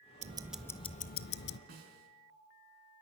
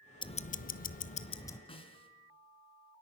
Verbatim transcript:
(no speech)